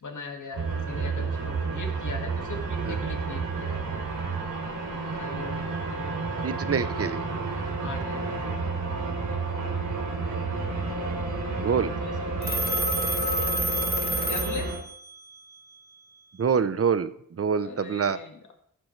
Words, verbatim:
बनाया गया है, किसी ने अगर उसको क्रिएट किया है तो सिर्फ लिखने के लिए क्रिएट किया है, लिखने के लिए। ढोल क्या बोले? ढोल ढोल ढोल तबला